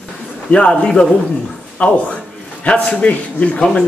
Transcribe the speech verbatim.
Ja, lieber Ruben, auch herzlich willkommen